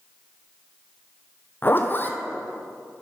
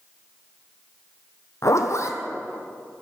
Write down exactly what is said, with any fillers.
(no speech)